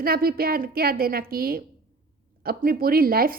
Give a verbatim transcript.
इतना भी प्यार क्या देना कि अपनी पूरी लाइफ